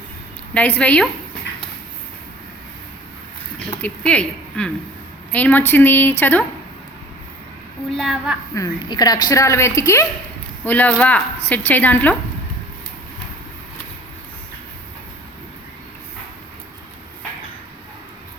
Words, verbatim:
Dice వేయు, తిప్పి వేయు. ఏమొచ్చింది చదువు? ఉలవ. ఇక్కడ అక్షరాలు వెతికి ఉలవ సెట్ చేయి. దాంట్లో